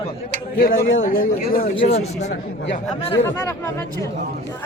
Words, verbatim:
Gel gel gel gel.